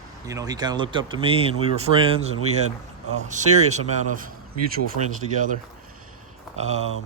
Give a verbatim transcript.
you know, he kind of looked up to me, and we were friends, and we had a serious amount of mutual friends together. Um,